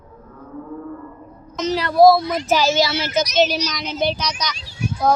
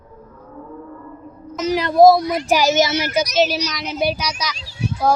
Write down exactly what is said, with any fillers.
અમને બહુ મજા આવી. અમે ચકેલીમાં ને બેઠા હતા તો